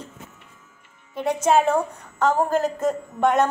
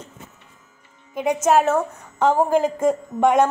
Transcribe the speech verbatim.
கிடைச்சாலும் அவங்களுக்கு பலம்